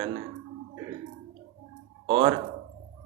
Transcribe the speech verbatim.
करना है। और